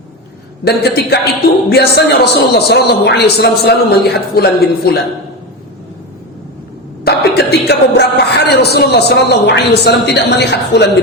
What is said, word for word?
Dan ketika itu biasanya Rasulullah shallallahu alaihi wasallam selalu melihat fulan bin fulan. Tapi ketika beberapa hari Rasulullah shallallahu alaihi wasallam tidak melihat fulan bin